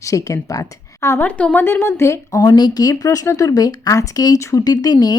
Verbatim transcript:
Second part. আবার তোমাদের মধ্যে অনেকে প্রশ্ন তুলবে, আজকে এই ছুটির দিনে